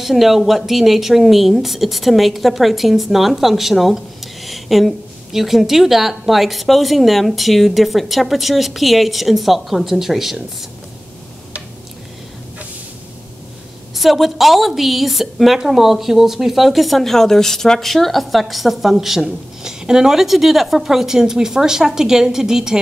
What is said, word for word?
to know what denaturing means. It's to make the proteins non-functional, and you can do that by exposing them to different temperatures, pH, and salt concentrations. So with all of these macromolecules, we focus on how their structure affects the function. And in order to do that for proteins, we first have to get into detail